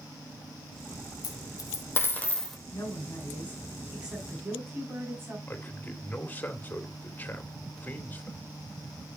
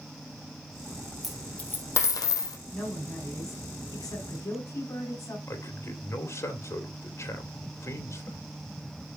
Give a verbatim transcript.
No one, that is, except the guilty bird itself. I could get no sense out of the championing fiends then.